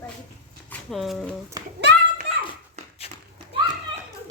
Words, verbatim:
ਹਾਂ